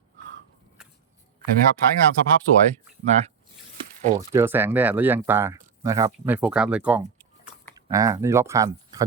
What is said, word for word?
เห็นไหมครับท้ายงามสภาพสวยนะโอ้เจอแสงแดดแล้วยังตานะครับไม่โฟกัสเลยกล้องอ่านี่รอบคัน